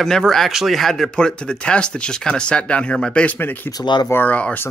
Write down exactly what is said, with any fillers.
I've never actually had to put it to the test. It's just kind of sat down here in my basement. It keeps a lot of our, uh, our